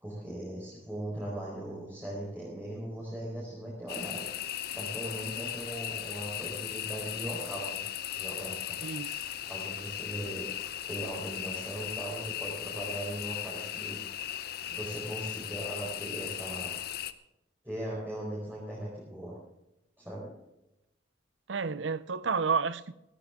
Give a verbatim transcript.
Porque se for um trabalho C L T mesmo, você ainda assim vai ter horário. Praticamente vai ter uma flexibilidade local, geográfica. Isso. Caso você tenha organização e tal, você pode trabalhar em locais que você consiga ter essa, ter pelo menos uma internet boa, sabe? É, é total. Eu acho que